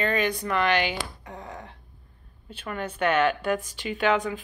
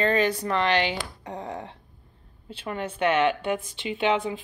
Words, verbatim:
Here is my, uh, which one is that? That's two thousand